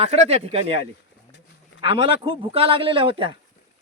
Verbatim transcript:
आकडा त्या ठिकाणी आली. आम्हाला खूप भुका लागलेल्या होत्या.